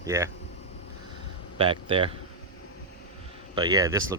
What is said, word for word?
Yeah, back there. But yeah, this looks